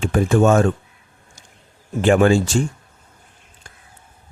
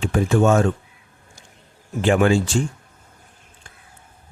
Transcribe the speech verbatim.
ప్రతివారు గమనించి